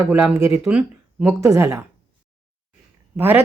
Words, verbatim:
गुलामगिरीतून मुक्त झाला. भारत